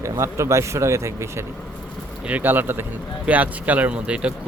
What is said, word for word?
মাত্র বাইশশো টাকায় থাকবে শাড়ি। এটার কালারটা দেখেন পেঁয়াজ কালারের মধ্যে, এটা